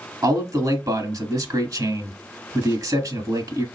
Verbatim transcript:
All of the lake bottoms of this great chain, with the exception of Lake Erie,